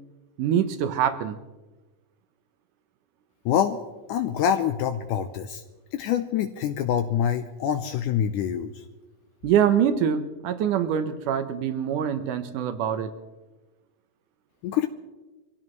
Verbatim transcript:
needs to happen. Well, I'm glad we talked about this. It helped me think about my own social media use. Yeah, me too. I think I'm going to try to be more intentional about it. Good